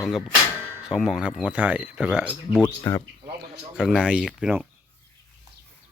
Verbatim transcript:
ของกับสองหม่องครับหัวท้ายแล้วก็บูทนะครับข้างในอีกพี่น้อง